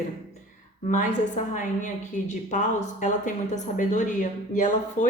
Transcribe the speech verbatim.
Mas essa rainha aqui de paus, ela tem muita sabedoria e ela foi